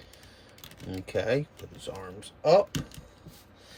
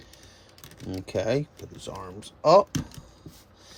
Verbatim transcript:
Okay, put his arms up.